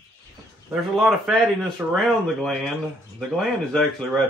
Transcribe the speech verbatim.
There's a lot of fattiness around the gland. The gland is actually right